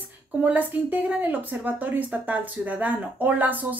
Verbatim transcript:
como las que integran el Observatorio Estatal Ciudadano o la Asociación